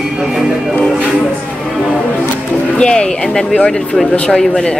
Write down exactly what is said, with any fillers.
Yay! And then we ordered food. We'll show you when it